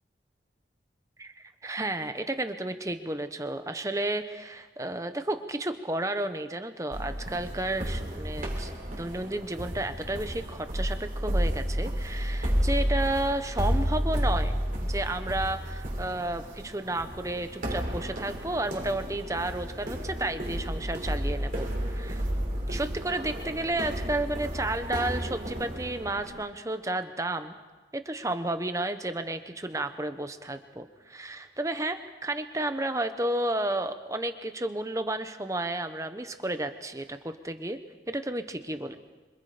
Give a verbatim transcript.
হ্যাঁ, এটা কিন্তু তুমি ঠিক বলেছো। আসলে আহ, দেখো, কিছু করারও নেই, জানো তো। আজকালকার স- মানে দৈনন্দিন জীবনটা এতটা বেশি খরচা সাপেক্ষ হয়ে গেছে যে এটা সম্ভবও নয় যে আমরা আহ, কিছু না করে চুপচাপ বসে থাকবো আর মোটামুটি যা রোজগার হচ্ছে তাই দিয়ে সংসার চালিয়ে নেব। সত্যি করে দেখতে গেলে আজকাল মানে চাল ডাল সবজিপাতি মাছ মাংস যা দাম, এ তো সম্ভবই নয় যে মানে কিছু না করে বসে থাকবো। তবে হ্যাঁ, খানিকটা আমরা হয়তো আহ, অনেক কিছু মূল্যবান সময় আমরা মিস করে যাচ্ছি এটা করতে গিয়ে। এটা তুমি ঠিকই বলে।